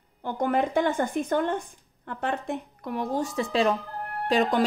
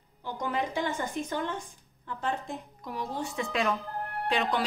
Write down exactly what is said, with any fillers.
O comértelas así solas, aparte, como gustes, pero, pero comer.